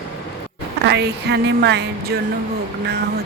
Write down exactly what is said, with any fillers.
আর এখানে মায়ের জন্য ভোগ নেওয়া হচ্ছে।